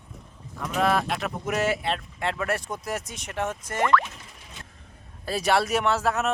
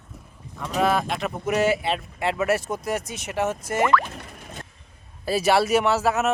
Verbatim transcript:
আমরা একটা পুকুরে অ্যাডভার্টাইজ করতে যাচ্ছি, সেটা হচ্ছে এই জাল দিয়ে মাছ দেখানো